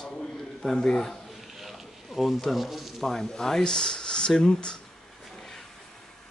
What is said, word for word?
wenn wir unten beim Eis sind.